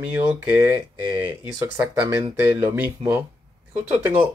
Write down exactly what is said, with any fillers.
amigo que eh, hizo exactamente lo mismo. Justo tengo